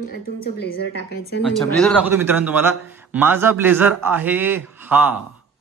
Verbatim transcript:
तुमचं ब्लेझर टाकायचं. अच्छा ब्लेझर दाखवतो मित्रांनो तुम्हाला. माझा ब्लेझर आहे हा.